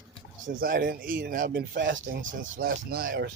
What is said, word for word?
since I didn't eat and I've been fasting since last night or